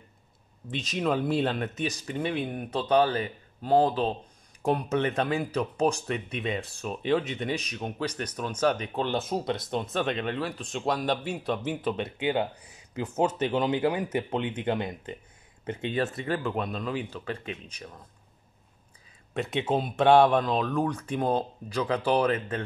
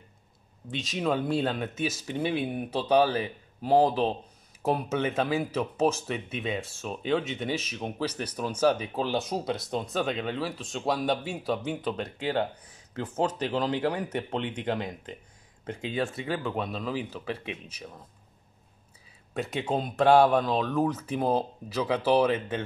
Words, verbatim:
vicino al Milan ti esprimevi in totale modo completamente opposto e diverso, e oggi te ne esci con queste stronzate, con la super stronzata che la Juventus quando ha vinto ha vinto perché era più forte economicamente e politicamente, perché gli altri club quando hanno vinto perché vincevano? Perché compravano l'ultimo giocatore del